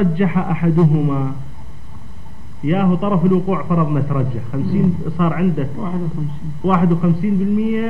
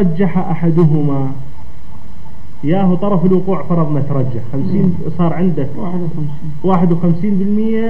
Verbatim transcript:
رجح أحدهما ياهو طرف الوقوع فرضنا ترجح خمسين صار عندك واحد وخمسين بالمية